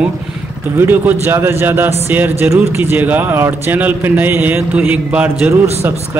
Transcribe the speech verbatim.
तो वीडियो को ज़्यादा से ज़्यादा शेयर ज़रूर कीजिएगा और चैनल पे नए हैं तो एक बार ज़रूर सब्सक्राइब